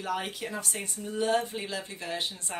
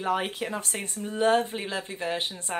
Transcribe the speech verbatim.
like it, and I've seen some lovely lovely versions out